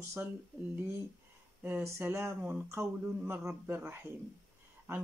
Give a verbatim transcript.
نوصل لسلام قول من رب رحيم.